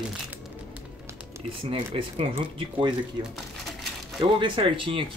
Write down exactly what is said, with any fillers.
Gente, esse, esse conjunto de coisa aqui, ó. Eu vou ver certinho aqui